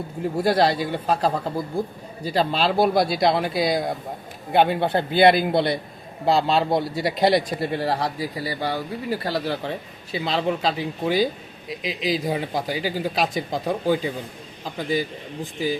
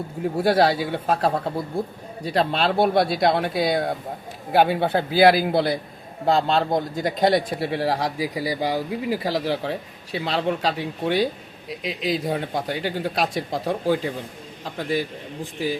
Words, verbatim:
বুদগুলি বোঝা যায় যেগুলো ফাঁকা ফাঁকা বুদবুদ, যেটা মার্বল বা যেটা অনেকে গ্রামীণ ভাষায় বিয়ারিং বলে, বা মার্বল যেটা খেলে ছেলেপেলেরা হাত দিয়ে খেলে বা বিভিন্ন খেলাধুলা করে, সেই মার্বল কাটিং করে এই ধরনের পাথর। এটা কিন্তু কাচের পাথর ওয়েটেবল, আপনাদের বুঝতে